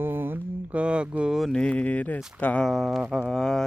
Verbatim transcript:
গগনের তার।